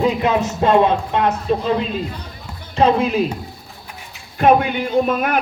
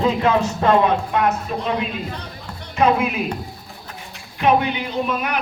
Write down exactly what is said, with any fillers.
Here comes Tawag. Pass to Kawili. Kawili. Kawili umangat.